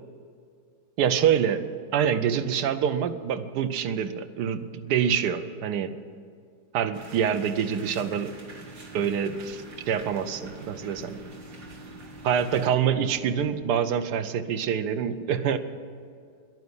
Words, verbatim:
Ya şöyle, aynen gece dışarıda olmak, bak bu şimdi değişiyor. Hani her bir yerde gece dışarıda böyle şey yapamazsın. Nasıl desem. Hayatta kalma içgüdün bazen felsefi şeylerin